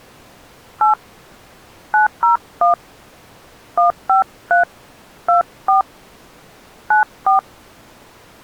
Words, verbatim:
(no speech)